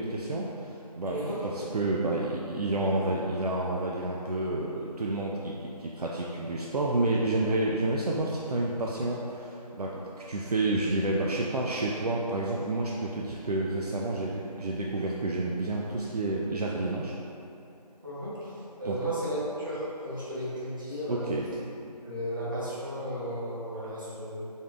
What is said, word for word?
Question, bah, parce que bah, il, en, il a, on va dire, un peu tout le monde qui, qui pratique du sport, mais j'aimerais, j'aimerais savoir si tu as une passion bah, que tu fais, je dirais, bah, je sais pas, chez toi. Par exemple, moi, je peux te dire que récemment, j'ai, j'ai découvert que j'aime bien tout ce qui est jardinage. Mhm. Donc, Euh, moi, c'est la nature, comme je te l'ai pu dire. ok. Euh, la passion, euh, voilà, se,